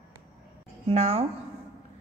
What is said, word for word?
Now